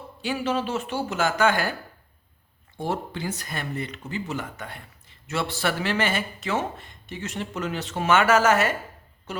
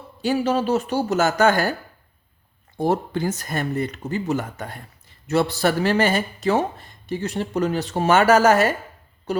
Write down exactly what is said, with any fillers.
इन दोनों दोस्तों को बुलाता है और प्रिंस हैमलेट को भी बुलाता है, जो अब सदमे में है। क्यों? क्योंकि उसने पोलोनियस को मार डाला है।